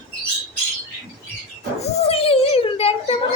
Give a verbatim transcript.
দেখতে